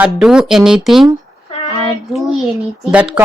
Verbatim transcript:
or do anything or do anything that